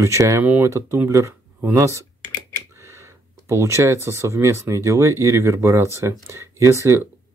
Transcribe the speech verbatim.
Включаем его, этот тумблер. У нас получается совместный дилей и реверберация. Если